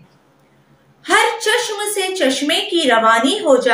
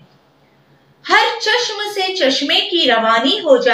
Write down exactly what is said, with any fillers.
हर चश्म से चश्मे की रवानी हो जाए।